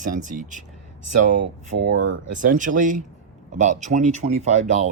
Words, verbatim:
cents each. So for essentially about twenty, twenty-five dollars,